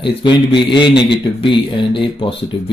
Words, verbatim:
it's going to be A negative B and A positive B.